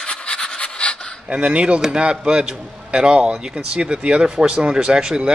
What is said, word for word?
and the needle did not budge at all. You can see that the other four cylinders actually left